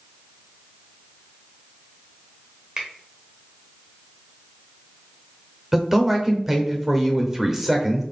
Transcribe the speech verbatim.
But though I can paint it for you in three seconds,